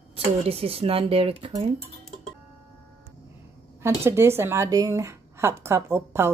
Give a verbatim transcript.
So this is non-dairy cream. And to this I'm adding half cup of powder.